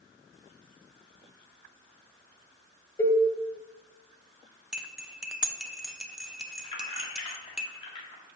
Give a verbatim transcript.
(no speech)